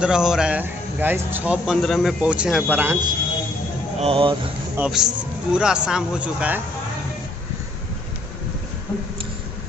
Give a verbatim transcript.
हो रहा है गाइस, छः पंद्रह में पहुँचे हैं ब्रांच और अब पूरा शाम हो चुका है।